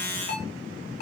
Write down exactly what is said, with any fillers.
(no speech)